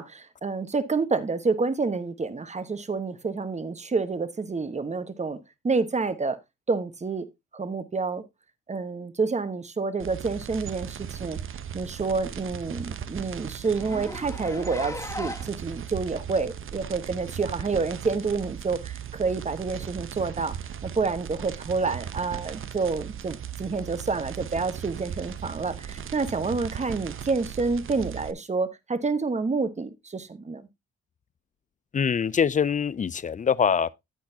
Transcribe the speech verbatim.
嗯，最根本的、最关键的一点呢，还是说你非常明确这个自己有没有这种内在的动机和目标。嗯，就像你说这个健身这件事情，你说你你是因为太太如果要去，自己就也会也会跟着去，好像有人监督你就可以把这件事情做到，那不然你就会偷懒啊、就就今天就算了，就不要去健身房了。那想问问看你健身对你来说，它真正的目的是什么呢？嗯，健身以前的话，